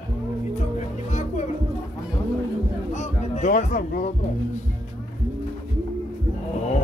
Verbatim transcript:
Давай сам, голова.